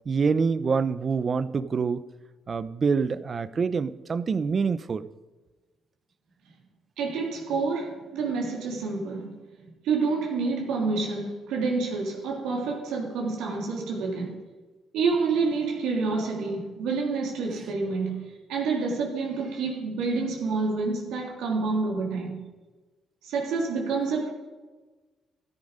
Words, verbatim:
anyone who want to grow, uh, build, uh, create a- something meaningful. At its core, the message is simple. You don't need permission, credentials, or perfect circumstances to begin. You only need curiosity, willingness to experiment, and the discipline to keep building small wins that compound over time. Success becomes a